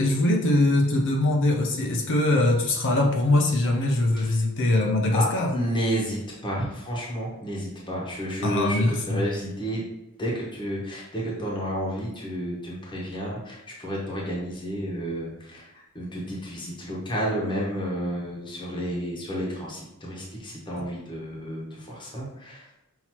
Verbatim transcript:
Je voulais te, te demander aussi, est-ce que euh, tu seras là pour moi si jamais je veux visiter euh, Ah, Madagascar? n'hésite pas, franchement, n'hésite pas. Je, je, Ah, je te merci. ferai visiter dès que tu dès que tu en auras envie, tu, tu me préviens. Je pourrais t'organiser euh, une petite visite locale, même euh, sur les, sur les grands sites touristiques si tu as envie de, de voir ça.